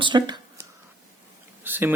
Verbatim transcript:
abstract. Similarly,